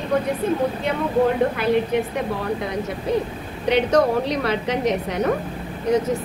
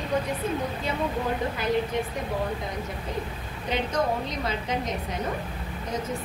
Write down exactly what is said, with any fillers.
వచ్చేసి ముత్యము gold highlight చేస్తే బాగుంటుందని చెప్పి థ్రెడ్తో ఓన్లీ మడ్కన్ చేశాను. ఇది వచ్చేసి